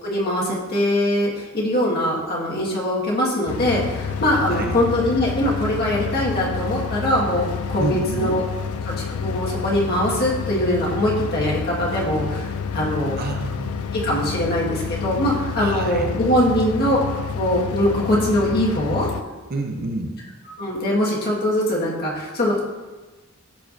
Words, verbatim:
振り回せているようなあの印象を受けますので、まあ、あの本当にね、今これがやりたいんだと思ったら、もう今月の貯蓄分をそこに回すというような思い切ったやり方でもあのいいかもしれないんですけど、まあ、あのご本人のこう心地のいい方、うんうん、でもしちょっとずつなんかその